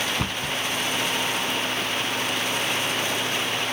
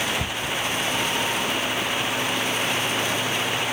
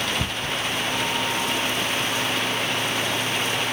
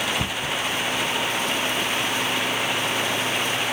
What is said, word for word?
(no speech)